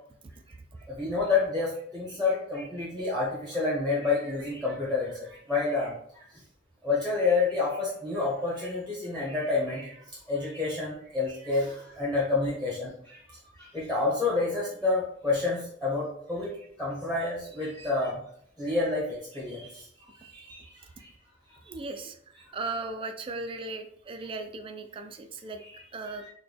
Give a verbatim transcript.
We know that these things are completely artificial and made by using computer itself. While uh, virtual reality offers new opportunities in entertainment, education, healthcare, and uh, communication. It also raises the questions about how it compares with uh, real life experience. Yes, uh, virtual rela- reality when it comes, it's like uh,